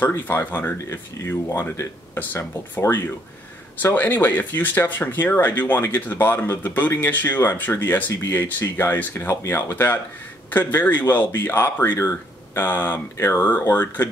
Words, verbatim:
thirty-five hundred dollars if you wanted it assembled for you. So anyway, a few steps from here. I do want to get to the bottom of the booting issue. I'm sure the S E B H C guys can help me out with that. Could very well be operator um, error, or it could